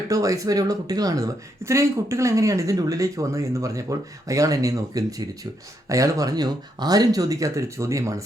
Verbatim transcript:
എട്ടോ വയസ്സ് വരെയുള്ള കുട്ടികളാണിത്. ഇത്രയും കുട്ടികൾ എങ്ങനെയാണ് ഇതിൻ്റെ ഉള്ളിലേക്ക് വന്നത് എന്ന് പറഞ്ഞപ്പോൾ അയാൾ എന്നെ നോക്കി ഒന്ന് ചിരിച്ചു. അയാൾ പറഞ്ഞു, ആരും ചോദിക്കാത്തൊരു ചോദ്യമാണ്